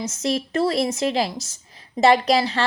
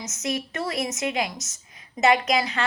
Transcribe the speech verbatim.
see two incidents that can happen